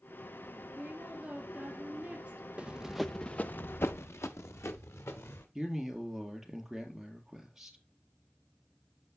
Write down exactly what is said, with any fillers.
Hear me, O Lord, and grant my request.